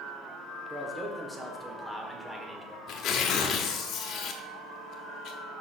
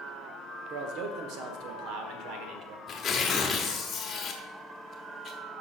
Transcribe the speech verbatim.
Girls yoke themselves to a plow and drag it into her.